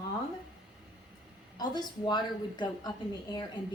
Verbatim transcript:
long, all this water would go up in the air and be